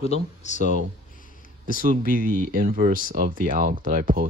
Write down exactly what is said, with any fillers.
with them. So this would be the inverse of the alg that I posted.